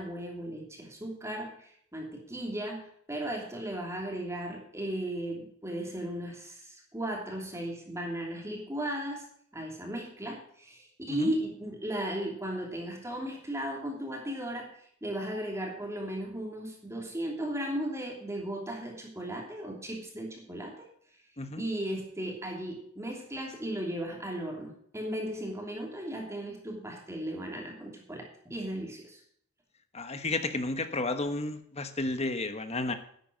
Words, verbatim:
huevo, leche, azúcar, mantequilla, pero a esto le vas a agregar, eh, puede ser unas cuatro o seis bananas licuadas a esa mezcla. Y la, cuando tengas todo mezclado con tu batidora, le vas a agregar por lo menos unos doscientos gramos de, de gotas de chocolate o chips de chocolate. Uh-huh. Y este, allí mezclas y lo llevas al horno. En veinticinco minutos ya tienes tu pastel de banana con chocolate y es delicioso. Ay, fíjate que nunca he probado un pastel de banana.